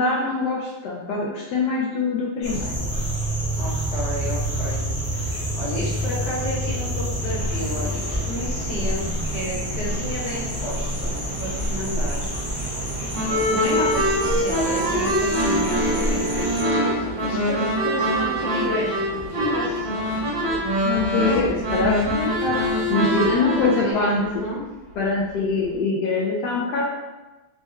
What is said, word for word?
Não gosto tanto, gostei mais do, do primeiro. Ok, ok. Olha, isto por acaso é aqui no topo da vila, conheciam, que é Casinha da Encosta, para te mandar. Não é nada especial, é aqui na igreja. Se calhar, uma coisa para a antiga igreja está um bocado